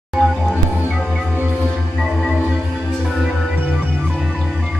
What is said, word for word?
(no speech)